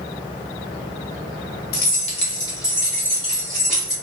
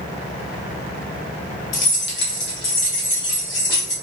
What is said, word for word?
(no speech)